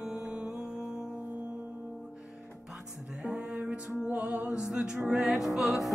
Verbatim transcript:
But there it was, the dreadful